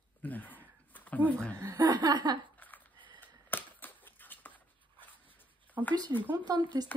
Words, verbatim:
No, I might now. En plus, il est content de tester.